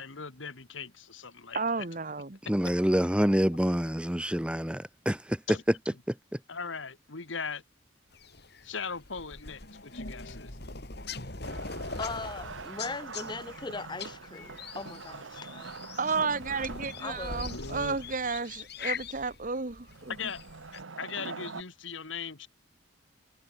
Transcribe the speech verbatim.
little Debbie cakes or something like oh, that. Oh no. Like a little honey buns, some shit like that. All right, we got Shadow Poet next. What you got, sis? Uh, mine's banana pudding ice cream. Oh my gosh. Oh, I gotta get um. Oh gosh, every time. Oh. I got. I gotta get used to your name.